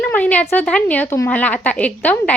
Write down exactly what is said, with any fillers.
महिन्याचं धान्य तुम्हाला आता एकदम